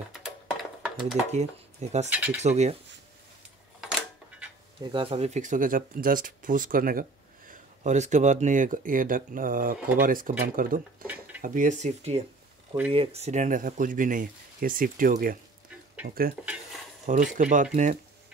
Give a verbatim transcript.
अभी देखिए एक हाथ फिक्स हो गया, एक हाथ अभी फिक्स हो गया। जब जस्ट पुश करने का और इसके बाद में ये ये कवर इसको बंद कर दो। अभी ये सेफ्टी है, कोई एक्सीडेंट ऐसा कुछ भी नहीं है, ये सेफ्टी हो गया। ओके, और उसके बाद में